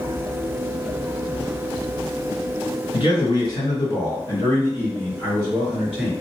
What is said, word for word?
Together we attended the ball, and during the evening I was well entertained.